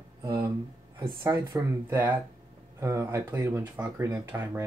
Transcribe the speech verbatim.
Um, aside from that, uh, I played a bunch of Ocarina of Time